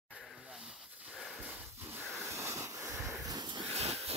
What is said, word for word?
(no speech)